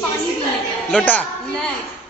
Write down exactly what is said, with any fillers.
पानी पीने का। लोटा नहीं।